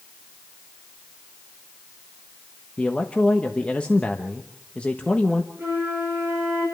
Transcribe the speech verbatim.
The electrolyte of the Edison battery is a twenty-one